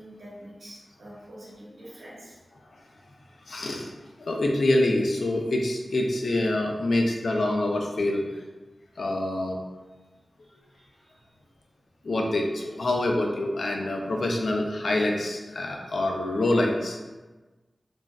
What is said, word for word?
that makes a positive difference. Uh, it really is. So it's it's uh, makes the long hours feel uh, worth it. How about you? And uh, professional highlights uh, or lowlights?